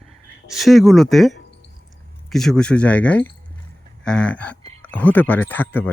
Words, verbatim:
সেইগুলোতে কিছু কিছু জায়গায় হতে পারে, থাকতে পারে।